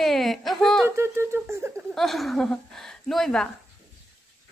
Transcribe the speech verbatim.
Nuôi vào.